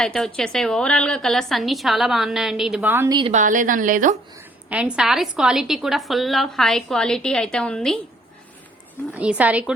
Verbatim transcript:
అయితే వచ్చేసాయి. ఓవరాల్ గా కలర్స్ అన్ని చాలా బాగున్నాయండి. ఇది బాగుంది ఇది బాగాలేదని లేదు. అండ్ సారీస్ క్వాలిటీ కూడా ఫుల్ ఆఫ్ హై క్వాలిటీ అయితే ఉంది. ఈ సారీ కూడా